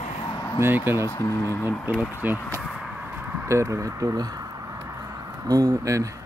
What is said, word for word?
Meikäläisen nimi on Montolot ja tervetuloa uuden